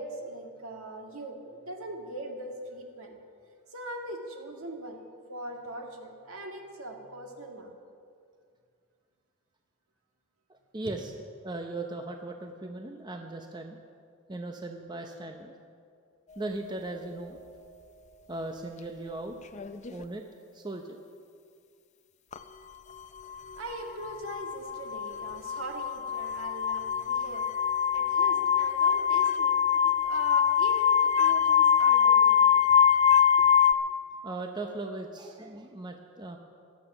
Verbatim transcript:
like uh, you doesn't get this treatment. So I'm the chosen one for torture and it's uh, personal now. Yes, uh, you're the hot water criminal. I'm just an innocent bystander. The heater has, you know, uh, singled you out. Try the different. Own it, soldier. I apologized yesterday. Uh, sorry, Hitler. I'll uh, behave. At least and don't taste me. Uh, even apologies are danger. Uh, tough love is much. Uh,